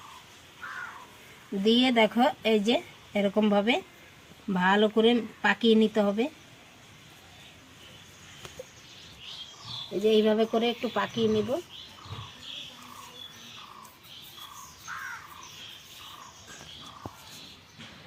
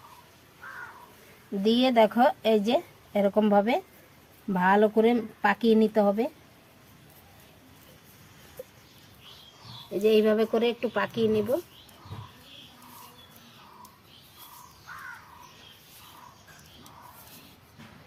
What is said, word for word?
দিয়ে দেখো এই যে এরকমভাবে ভালো করে পাকিয়ে নিতে হবে। এই যে এইভাবে করে একটু পাকিয়ে নিব।